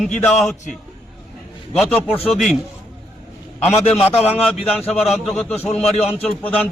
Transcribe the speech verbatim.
হুমকি দেওয়া হচ্ছে। গত পরশুদিন আমাদের মাথাভাঙ্গা বিধানসভার অন্তর্গত শোলমারি অঞ্চল প্রধান